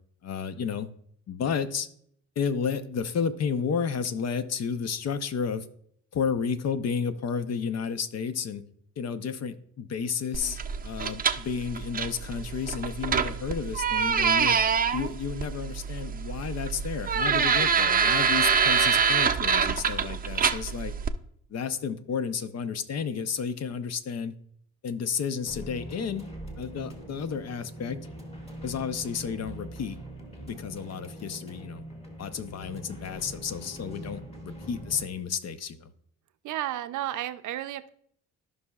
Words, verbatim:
Uh, you know, but it led the Philippine War has led to the structure of Puerto Rico being a part of the United States and you know different bases uh, being in those countries. And if you never heard of this thing, then you you, you would never understand why that's there. How did it get there? Why are these places territories and stuff like that? So it's like that's the importance of understanding it, so you can understand in decisions today. In uh, the the other aspect is obviously so you don't repeat because a lot of history, you know, lots of violence and bad stuff. So so we don't repeat the same mistakes, you know. Yeah, no, I I really